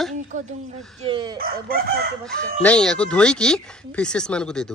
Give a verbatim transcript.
इनको दूंगा के बहुत सारे बच्चे नहीं याको धोई की फिशेस मान को दे दो।